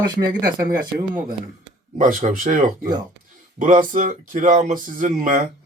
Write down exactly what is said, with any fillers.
Çalışmaya gidersem gerçeğim o benim. Başka bir şey yok. Yok. Burası kira mı sizin mi?